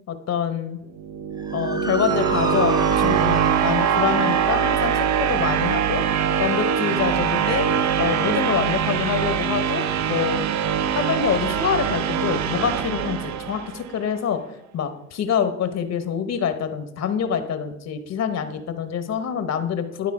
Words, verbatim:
어떤 어 결과들 가져와가지고 나는 불안하니까 항상 체크를 많이 하고 완벽주의자적이게 어 모든 걸 완벽하게 하려고 하고 뭐 하물며 어디 휴가를 갈 때도 뭐가 필요한지 정확히 체크를 해서 막 비가 올 걸 대비해서 우비가 있다든지 담요가 있다든지 비상약이 있다든지 해서 항상 남들을 부럽게